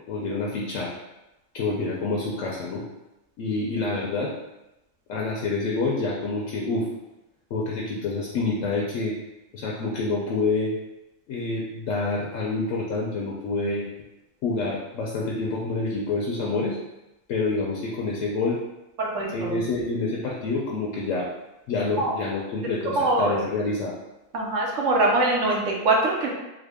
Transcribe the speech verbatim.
como tiene una ficha que volviera como a su casa, ¿no? Y, y la verdad, al hacer ese gol ya como que, uff, como que se quitó esa espinita de que, o sea, como que no pude eh, dar algo importante, no pude jugar bastante tiempo como en el equipo de sus amores, pero digamos que con ese gol en ese, en ese partido como que ya, ya lo, ya lo completó, o sea, parece realizado. Ajá, es como Ramos en el noventa y cuatro, que